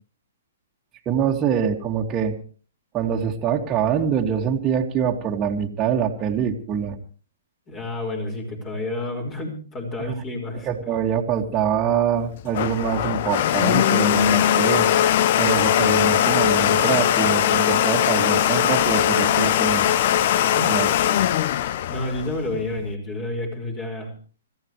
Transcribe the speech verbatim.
Es que no sé, como que cuando se estaba acabando yo sentía que iba por la mitad de la película, Ah, bueno, sí, que todavía faltaba el clímax. que todavía faltaba algo más importante, no sé, pero se terminó como muy rápido, porque todo pasó tan rápido que yo creo que no, no. No, yo ya me lo veía venir, yo sabía que eso ya